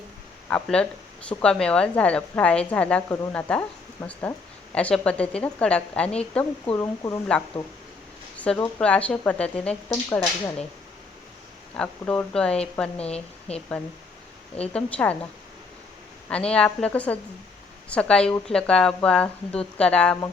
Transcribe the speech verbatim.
आपलं सुकामेवा झाला, फ्राय झाला करून आता मस्त अशा पद्धतीनं कडक आणि एकदम कुरुम कुरुम लागतो. सर्व प्र अशा पद्धतीनं एकदम कडक झाले. अक्रोड आहे पण हे पण एकदम छान. आणि आपलं कसं सकाळी उठलं का बा दूध करा, मग